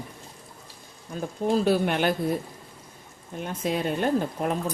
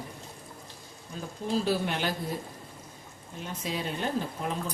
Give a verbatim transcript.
அந்த பூண்டு மிளகு எல்லாம் செய்யறதுல இந்த குழம்பு